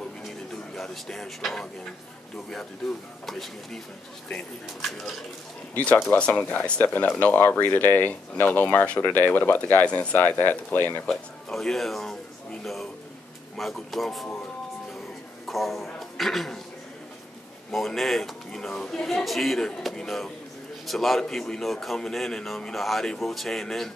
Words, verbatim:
What we need to do, we got to stand strong and do what we have to do. Michigan defense. Stand. You talked about some guys stepping up. No Aubrey today, no Low Marshall today. What about the guys inside that had to play in their place? Oh, yeah. Um, you know, Michael Dunford, you know, Carl, Monet, you know, Jeter, you know. It's a lot of people, you know, coming in and, um, you know, how they rotating in.